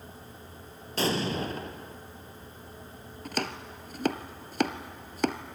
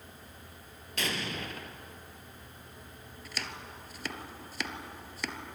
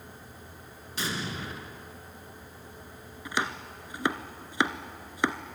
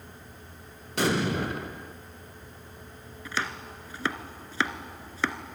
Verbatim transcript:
(no speech)